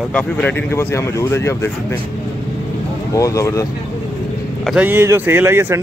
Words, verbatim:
काफ़ी वैरायटी इनके पास यहाँ मौजूद है जी, आप देख सकते हैं, बहुत ज़बरदस्त। अच्छा ये जो सेल है ये संडे